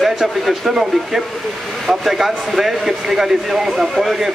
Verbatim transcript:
Die gesellschaftliche Stimmung, die kippt. Auf der ganzen Welt gibt es Legalisierungserfolge.